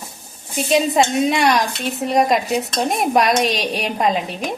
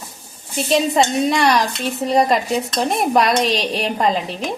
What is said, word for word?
Chicken సన్న పీసులుగా cut చేసుకొని బాగా ఏంపాలండి ఇవి.